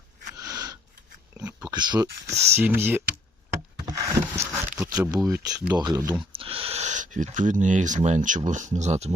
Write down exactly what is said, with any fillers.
Поки що сім'ї потребують догляду. Відповідно, я їх зменшив, бо не знати,